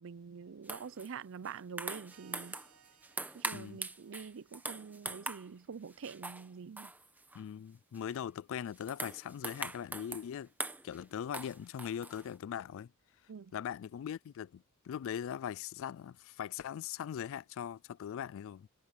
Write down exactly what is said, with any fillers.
mình rõ giới hạn là bạn rồi thì nói chung là Ừm. mình đi thì cũng không ấy gì, không hổ thẹn gì. Ừm, mới đầu tớ quen là tớ đã vạch sẵn giới hạn cho bạn ấy, ý là, kiểu là, tớ gọi điện cho người yêu tớ để tớ bảo ấy, Ừm. là bạn ấy cũng biết là lúc đấy đã vạch sẵn vạch sẵn sẵn giới hạn cho cho tớ với bạn ấy rồi.